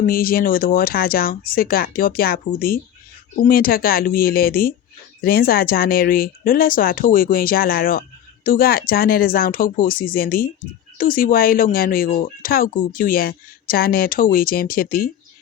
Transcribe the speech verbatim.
မီးရင်းလိုသဘောထားကြောင်းစစ်ကပြောပြဖူးသည်ဦးမင်းထက်ကလူရည်လေသည်သတင်းစာဂျာနယ်တွေလွတ်လပ်စွာထုတ်ဝေခွင့်ရလာတော့သူကဂျာနယ်တစ်စောင်ထုတ်ဖို့စီစဉ်သည်သူ့စီးပွားရေးလုပ်ငန်းတွေကိုအထောက်အကူပြုရန်ဂျာနယ်ထုတ်ဝေခြင်းဖြစ်သည်